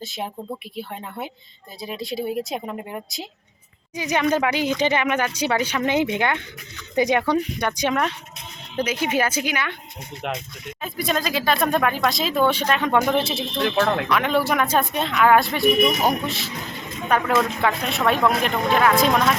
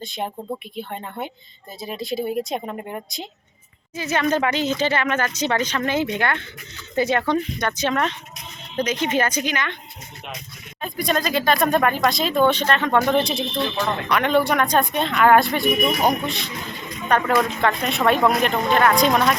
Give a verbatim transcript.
সাথে শেয়ার করবো কী কী হয় না হয়। তো এই যে রেডি সেডি হয়ে গেছি, এখন আমরা বেরোচ্ছি। এই যে আমাদের বাড়ি হেঁটে হেঁটে আমরা যাচ্ছি, বাড়ির সামনেই ভেগা। তো এই যে এখন যাচ্ছি আমরা, তো দেখি ভিড় আছে কি না। পিছনে যে গেটটা আছে আমাদের বাড়ির পাশেই, তো সেটা এখন বন্ধ রয়েছে যেহেতু অনেক লোকজন আছে আজকে, আর আসবে যেহেতু অঙ্কুশ, তারপরে ওর গার্লফ্রেন্ড, সবাই বঙ্গমিডিয়া টঙ্গমিডিয়ারা আছেই মনে হয়।